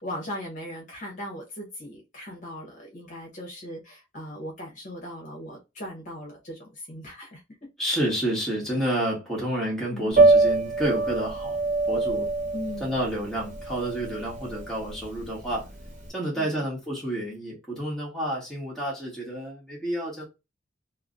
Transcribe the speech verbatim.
网上也没人看，但我自己看到了，应该就是，呃，我感受到了，我赚到了这种心态。是是是，真的普通人跟博主之间各有各的好。博主赚嗯。到了流量，靠着这个流量获得高额收入的话，这样的代价他们付出也愿意。普通人的话，心无大志，觉得没必要这样